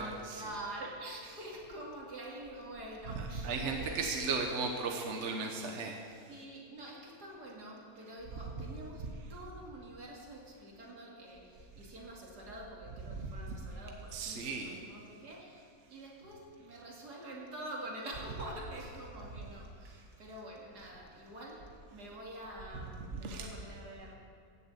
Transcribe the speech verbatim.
Como que hay bueno. Hay gente que sí lo ve como profundo el mensaje. Sí, no, es que está bueno, pero digo, teníamos todo un universo explicando que, y siendo asesorado, porque creo que fueron asesorados por sí. No sé qué, y después me resuelven todo con el amor, es como que no. Pero bueno, nada, igual me voy a...